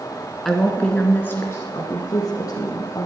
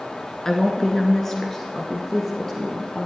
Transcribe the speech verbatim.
I won't be your mistress. I'll be faithful to you. I'll